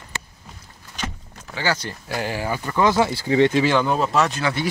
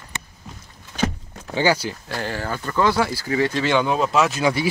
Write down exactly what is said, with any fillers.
Ragazzi, eh, altra cosa, iscrivetevi alla nuova pagina di